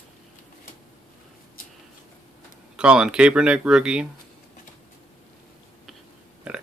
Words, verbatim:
Colin Kaepernick rookie. Got a